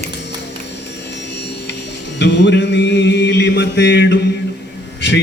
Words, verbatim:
ദൂരനീലിമ തേടും